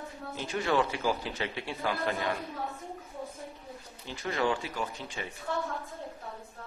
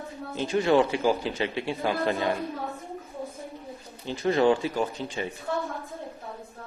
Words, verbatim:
Ինչու ժողովրդի կողքին չեք, Տիկին Սամսոնյան։ Ինչու ժողովրդի կողքին չեք։